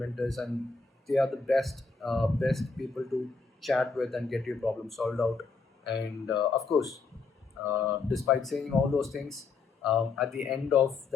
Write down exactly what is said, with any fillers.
mentors, and they are the best uh, best people to chat with and get your problem solved out. And uh, of course, uh, despite saying all those things, um, at the end of